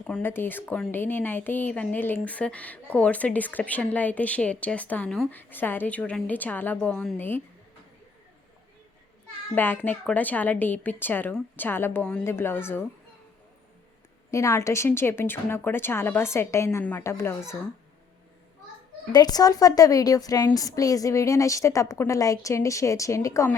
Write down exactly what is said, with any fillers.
తప్పకుండా తీసుకోండి. నేనైతే ఇవన్నీ లింక్స్ కోర్స్ డిస్క్రిప్షన్లో అయితే షేర్ చేస్తాను. శారీ చూడండి చాలా బాగుంది. బ్యాక్ నెక్ కూడా చాలా డీప్ ఇచ్చారు, చాలా బాగుంది బ్లౌజు. నేను ఆల్ట్రేషన్ చేయించుకున్నా కూడా చాలా బాగా సెట్ అయిందనమాట blouse. That's all for the video friends. Please ఈ వీడియో నచ్చితే తప్పకుండా లైక్ చేయండి, షేర్ చేయండి, కామెంట్